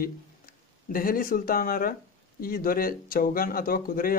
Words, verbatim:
ದೆಹಲಿ ಸುಲ್ತಾನರ ಈ ದೊರೆ ಚೌಗನ್ ಅಥವಾ ಕುದುರೆಯ